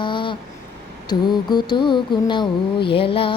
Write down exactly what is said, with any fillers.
తూగు తూగున ఊయలా